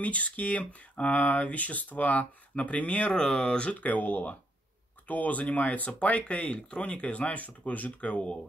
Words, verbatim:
химические а, вещества, например, жидкое олово. Кто занимается пайкой, электроникой, знает, что такое жидкое олово.